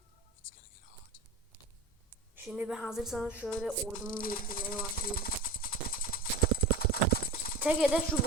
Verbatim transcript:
Şimdi ben hazırsanız şöyle ordumu biriktirmeye başlayayım. Tek hedef şu